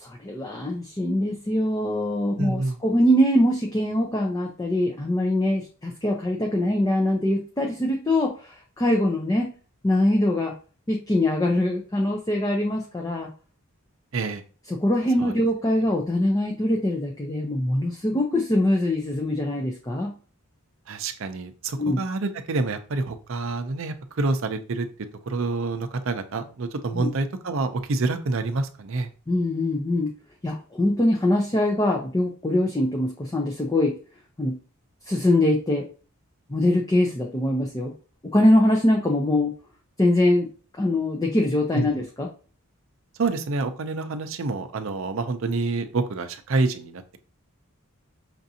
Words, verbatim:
それは安心ですよ。もうそうんうん。こにね、もし嫌悪感があったり、あんまりね、助けを借りたくないんだなんて言ったりすると、介護のね、難易度が一気に上がる可能性がありますから、ええ、そこら辺のそうです。了解がお互い取れてるだけで、もうものすごくスムーズに進むんじゃないですか？確かに、そこうん。があるだけでもやっぱり他のね、やっぱ苦労されてるっていうところの方々のちょっと問うん。題とかは起きづらくなりますかね？うんうんうん。いや、ほんとに話し合いが、りょご両親と息子さんですごい、あの、進んでいて、モデルケースだと思いますよ。お金の話なんかももう全然、あの、できる状態うん。なんですか？そうですね、お金の話もあの、ま、ほんとに僕が社会人になって